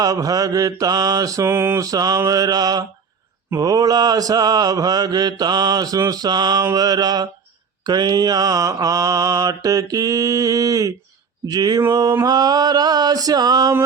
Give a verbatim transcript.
भगतां सूं सांवरा, भोला सा भगतां सूं सांवरा, कैया आटकी जीवो मारा श्याम